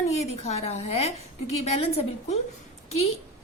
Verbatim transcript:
ये दिखा रहा है क्योंकि बैलेंस है बिल्कुल कि